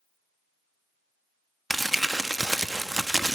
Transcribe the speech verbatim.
(no speech)